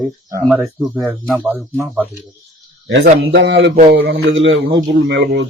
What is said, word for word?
நம்ம ரெஸ்கியூ பாதுகாப்புனா பாத்துக்கிறது. ஏன் சார் முந்தா நாள் இப்போ நடந்ததுல உணவுப் பொருள் மேல போகுது